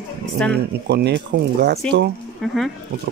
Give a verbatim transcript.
Están... Un conejo, un gato, sí. uh-huh. otro